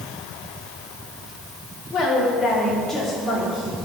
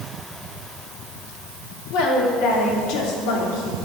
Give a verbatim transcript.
Well, that ain't just like you.